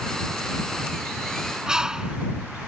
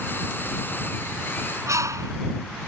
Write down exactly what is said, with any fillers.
(no speech)